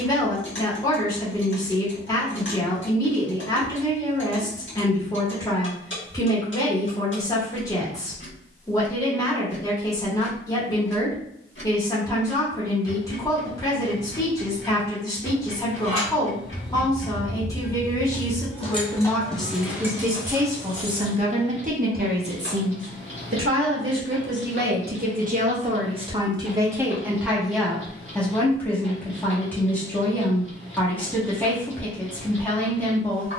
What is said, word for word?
developed that orders had been received at the jail immediately after their arrests and before the trial to make ready for the suffragettes. What did it matter that their case had not yet been heard? It is sometimes awkward indeed to quote the president's speeches after the speeches have grown cold. Also, a too vigorous use of the word democracy is distasteful to some government dignitaries, it seems. The trial of this group was delayed to give the jail authorities time to vacate and tidy up, as one prisoner confided to Miss Joy Young. Already stood the faithful pickets, compelling them both